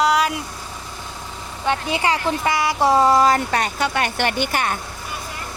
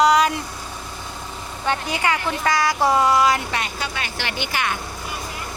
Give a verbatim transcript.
ก่อนสวัสดีค่ะคุณตาก่อนไปเข้าไปสวัสดีค่ะ